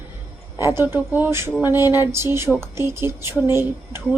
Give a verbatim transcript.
এতটুকু মানে এনার্জি শক্তি কিচ্ছু নেই, ধুলো